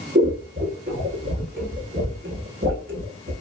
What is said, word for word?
(no speech)